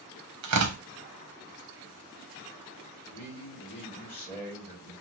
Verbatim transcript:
We need to say that the